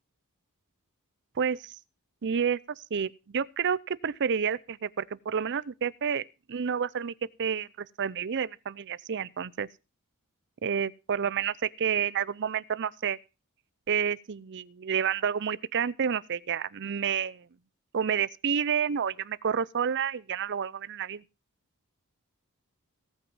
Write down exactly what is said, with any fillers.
Pues, y eso sí, yo creo que preferiría al jefe, porque por lo menos el jefe no va a ser mi jefe el resto de mi vida y mi familia sí, entonces, eh, por lo menos sé que en algún momento, no sé, eh, si le mando algo muy picante, no sé, ya me, o me despiden o yo me corro sola y ya no lo vuelvo a ver en la vida.